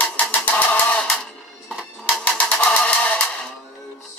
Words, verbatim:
(no speech)